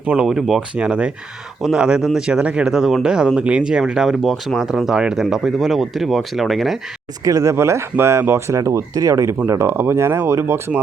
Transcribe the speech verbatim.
ഇപ്പോൾ ഒരു ബോക്സ് ഞാനത് ഒന്ന് അതായത് ഒന്ന് ചെതലൊക്കെ എടുത്തത് കൊണ്ട് അതൊന്ന് ക്ലീൻ ചെയ്യാൻ വേണ്ടിയിട്ട് ആ ഒരു ബോക്സ് മാത്രം ഒന്ന് താഴെ എടുത്തിട്ടുണ്ട്. അപ്പോൾ ഇതുപോലെ ഒത്തിരി ബോക്സിൽ അവിടെ ഇങ്ങനെ ഡിസ്കിൽ ഇതേപോലെ ബോക്സിലായിട്ട് ഒത്തിരി അവിടെ ഇരിപ്പുണ്ട് കേട്ടോ. അപ്പോൾ ഞാൻ ഒരു ബോക്സ്